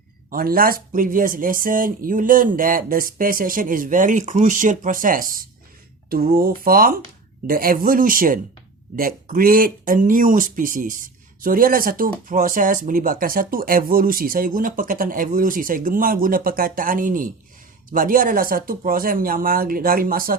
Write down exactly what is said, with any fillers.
On last previous lesson, you learned that the speciation is very crucial process to form the evolution that create a new species. So dia adalah satu proses melibatkan satu evolusi. Saya guna perkataan evolusi. Saya gemar guna perkataan ini. Sebab dia adalah satu proses menyamar dari masa